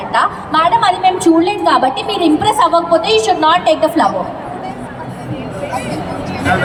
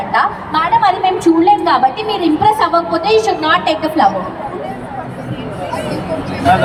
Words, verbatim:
Madam అది మేము చూడలేదు కాబట్టి మీరు ఇంప్రెస్ అవ్వకపోతే you should not take the flower.